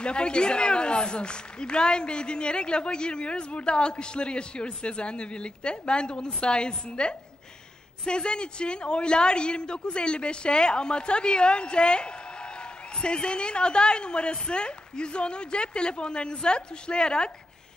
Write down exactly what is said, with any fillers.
Lafa Herkese girmiyoruz. İbrahim Bey'i dinleyerek lafa girmiyoruz. Burada alkışları yaşıyoruz Sezen'le birlikte. Ben de onun sayesinde. Sezen için oylar yirmi dokuz elli beşe ama tabii önce Sezen'in aday numarası yüz onu cep telefonlarınıza tuşlayarak